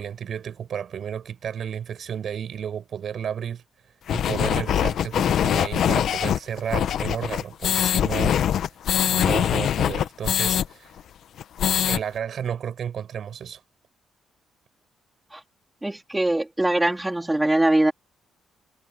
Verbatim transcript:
el antibiótico para primero quitarle la infección de ahí y luego poderla abrir y poderle curarse de ahí para poder cerrar el órgano. Entonces, en la granja no creo que encontremos eso. Es que la granja nos salvaría la vida.